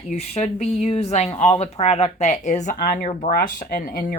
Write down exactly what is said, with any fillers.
You should be using all the product that is on your brush and in your